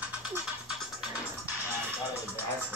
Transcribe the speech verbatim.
Kalau berhasil.